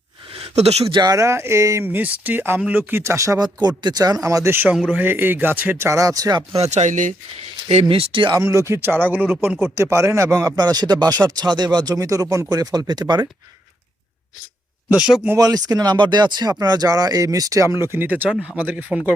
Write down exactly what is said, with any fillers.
তো দর্শক, যারা এই মিষ্টি আমলকি চাষাবাদ করতে চান, আমাদের সংগ্রহে এই গাছের চারা আছে। আপনারা চাইলে এই মিষ্টি আমলকির চারাগুলো রোপণ করতে পারেন এবং আপনারা সেটা বাসার ছাদে বা জমিতে রোপণ করে ফল পেতে পারেন। দর্শক, মোবাইল স্ক্রিনে নাম্বার দেওয়া আছে, আপনারা যারা এই মিষ্টি আমলকি নিতে চান আমাদেরকে ফোন করবেন।